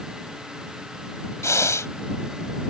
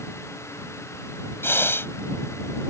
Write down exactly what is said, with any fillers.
(no speech)